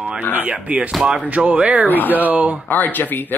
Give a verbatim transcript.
on. You get your P S five controller. There we go. All right, Jeffy.